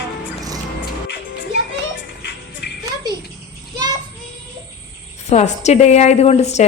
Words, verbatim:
first day ആയതുകൊണ്ട്